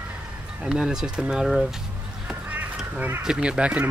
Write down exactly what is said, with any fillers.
and then it's just a matter of um, tipping it back into